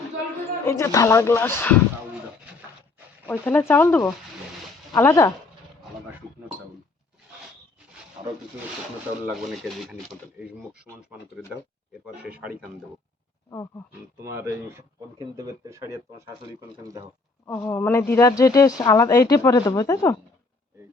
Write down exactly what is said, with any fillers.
এই যে থালা গ্লাস, ওই থালায় চাউল দেবো আলাদা আলাদা শুকনো চাউল। আরো কিছু শুকনো চাউল লাগবে না কেজি খানিক মতন, এই মুখ সমান সমান করে দাও। এরপর সেই শাড়ি খান দেবো। তোমার এই কোনখান দেবে শাড়ি, তোমার শাশুড়ি কোনখান দাও? ওহো, মানে দিদার যেটা আলাদা এইটা পরে দেবো, তাই তো?